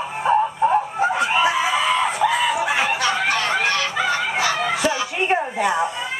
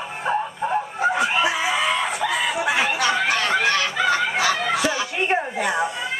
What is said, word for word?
So she goes out.